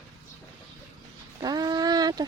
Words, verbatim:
ป้าตัว